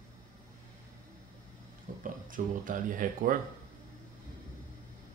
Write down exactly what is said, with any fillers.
Opa, deixa eu voltar ali a Record.